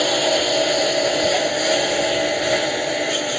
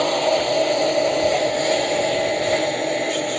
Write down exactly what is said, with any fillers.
(no speech)